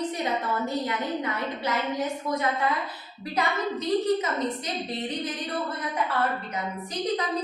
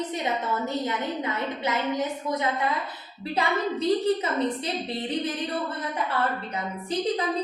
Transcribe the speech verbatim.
से रतौंधी यानी night blindness हो जाता है। विटामिन डी की कमी से बेरी बेरी रोग हो जाता है और विटामिन सी की कमी